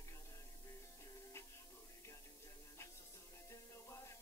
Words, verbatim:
가난이 릴게 우리가 등장하는 소설에 들러와